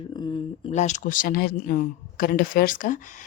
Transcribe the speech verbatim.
Last question है current affairs का।